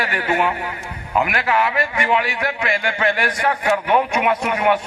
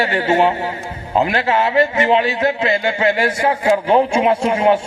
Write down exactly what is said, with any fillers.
दे दूंगा। हमने कहा अबे दिवाली से पहले पहले इसका कर दो चुमासू चुमासू।